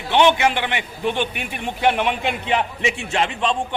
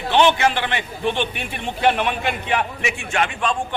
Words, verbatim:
गांव के अंदर में दो दो तीन तीन मुखिया नामांकन किया, लेकिन जावेद बाबू का